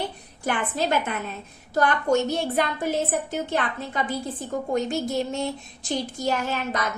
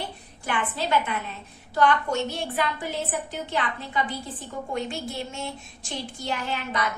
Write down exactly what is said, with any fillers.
Class में बताना है। तो आप कोई भी एग्जाम्पल ले सकते हो कि आपने कभी किसी को कोई भी गेम में चीट किया है एंड बाद